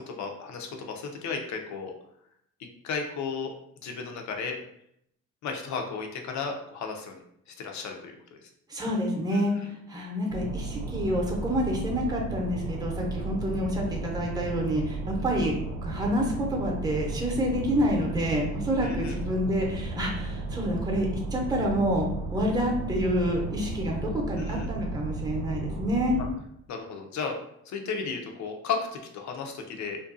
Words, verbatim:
言葉話し言葉をするときは一回こう一回こう、自分の中で、ま、一拍置いてから、こう話すようにしてらっしゃるということです。そうですね。はあ、なんか意識をそこまでしてなかったんですけど、さっきほんとにおっしゃっていただいたように、やっぱり話す言葉って修正できないので、おそらく自うんうん。分で、あ、そうだ、これ言っちゃったらもう終わりだっていう意識がどこかにあっうんうん。たのかもしれないですね。あ、なるほど。じゃあ、そういった意味で言うと、こう書く時と話す時で